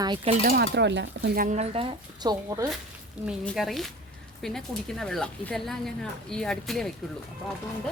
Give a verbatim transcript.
നായ്ക്കളുടെ മാത്രമല്ല, ഇപ്പം ഞങ്ങളുടെ ചോറ്, മീൻകറി, പിന്നെ കുടിക്കുന്ന വെള്ളം, ഇതെല്ലാം ഞാൻ ഈ അടുപ്പിലേ വെക്കുള്ളൂ. അപ്പോൾ അതുകൊണ്ട്